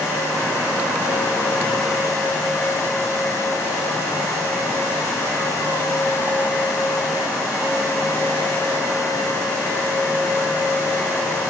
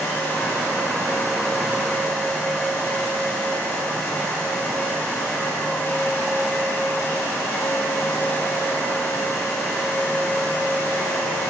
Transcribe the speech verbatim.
(no speech)